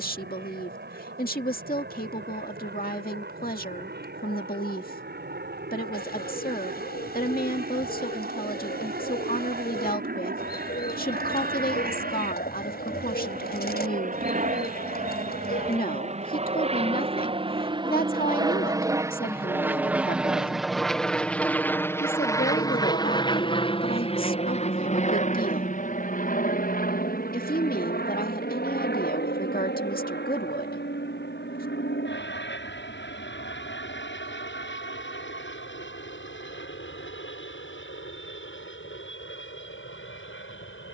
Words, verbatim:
she believed, and she was still capable of deriving pleasure from the belief. But it was absurd that a man both so intelligent and so honorably dealt with should cultivate a scar out of proportion to any mood. "No, he told me nothing. That's how I knew it," said Henrietta quietly. "He said very little, Adeline, but I spoke of you a good deal." "If you mean that I had any idea with regard to Mister Goodwood—"